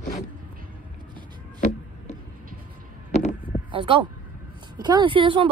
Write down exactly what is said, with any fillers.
Let's go. You can't really see this one, but